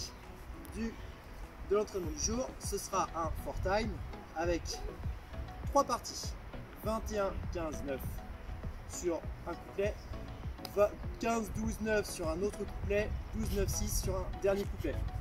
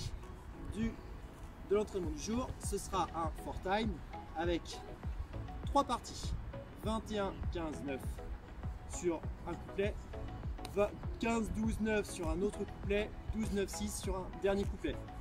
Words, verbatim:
du, de l'entraînement du jour, ce sera un four time avec trois parties, vingt et un, quinze, neuf sur un couplet, quinze, douze, neuf sur un autre couplet, douze, neuf, six sur un dernier couplet.